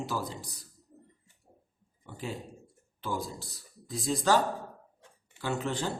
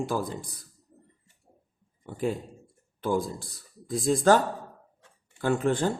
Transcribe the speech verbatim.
thousands. Okay, thousands. This is the conclusion